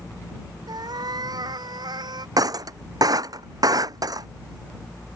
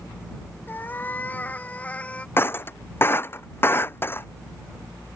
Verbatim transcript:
(no speech)